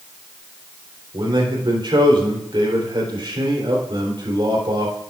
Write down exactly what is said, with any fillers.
When they had been chosen, David had to shinny up them to lop off